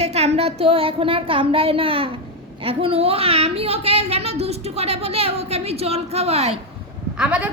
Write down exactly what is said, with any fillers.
কামড়াতো, এখন আর কামড়ায় না। এখন ও আমি ওকে যেন দুষ্টু করে বলে ওকে আমি জল খাওয়াই। আমাদের